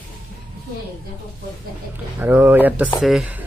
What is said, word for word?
আরো ইয়ারটাছে